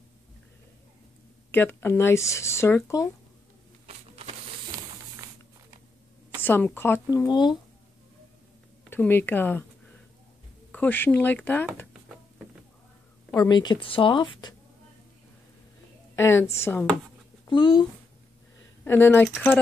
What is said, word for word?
Get a nice circle, some cotton wool to make a cushion like that, or make it soft, and some glue, and then I cut